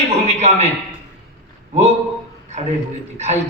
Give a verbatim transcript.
भूमिका में वो खड़े हुए दिखाई